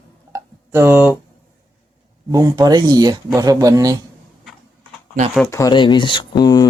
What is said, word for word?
તો બૂમ પડી જઈએ બરોબર નહીં ને આપણે ફરે એવી સ્કૂલ